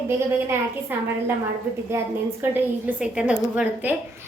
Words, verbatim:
ಬೇಗ ಬೇಗನೆ ಹಾಕಿ ಸಾಂಬಾರೆಲ್ಲ ಮಾಡಿಬಿಟ್ಟಿದ್ದೆ. ಅದು ನೆನೆಸ್ಕೊಂಡ್ರೆ ಈಗಲೂ ಸಹಿತ ನಗು ಬರುತ್ತೆ.